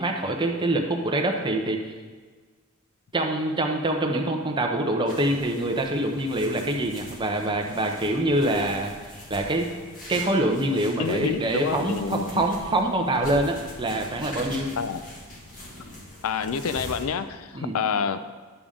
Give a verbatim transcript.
thoát khỏi cái cái lực hút của trái đất thì thì trong trong trong trong những con con tàu vũ trụ đầu tiên thì người ta sử dụng nhiên liệu là cái gì nhỉ? Và và và kiểu như là là cái cái khối lượng nhiên liệu mà để để phóng phóng phóng phóng con tàu lên đó là khoảng là bao nhiêu? À, như thế này bạn nhé. À,